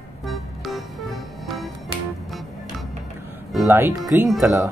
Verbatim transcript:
Light green color.